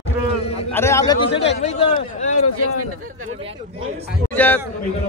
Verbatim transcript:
अरे आपल्या दुसरे